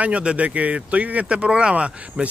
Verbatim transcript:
años desde que estoy en este programa me